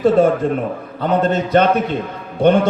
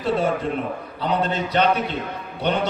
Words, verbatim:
দেওয়ার জন্য আমাদের এই জাতিকে গণতন্ত্র